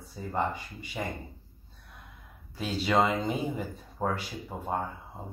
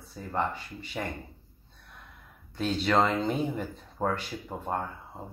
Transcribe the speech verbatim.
Sri Bashim Sheng. Please join me with worship of our